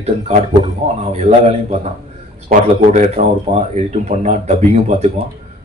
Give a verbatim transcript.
Return card போட்டிருக்கோம். ஆனால் அவன் எல்லா வேலையும் பார்த்தான். ஸ்பாட்டில் கோட் ஏற்றான் இருப்பான், எடிட்டும் பண்ணால் டப்பிங்கும் பார்த்துக்குவான்.